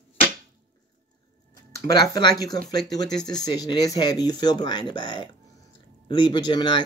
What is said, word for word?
But I feel like you're conflicted with this decision. It is heavy. You feel blinded by it. Libra, Gemini,